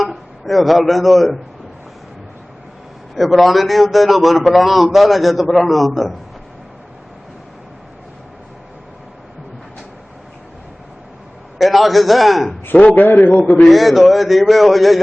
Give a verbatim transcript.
ਇਹ ਖਲ ਰਹਿੰਦਾ ਇਹ ਪੁਰਾਣੇ ਨਹੀਂ ਹੁੰਦੇ ਨਾ ਮਨ ਪੁਰਾਣਾ ਹੁੰਦਾ ਨਾ ਜਿੱਤ ਪੁਰਾਣਾ ਹੁੰਦਾ ਇਹ ਨਾ ਕਿਸੇ ਸੋ ਕਹਿ ਰਹੇ ਹੋ ਕਬੀਰ ਇਹ ਦੋਏ ਦੀਵੇ ਹੋ ਜਾਏ